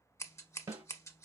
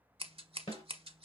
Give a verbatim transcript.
(no speech)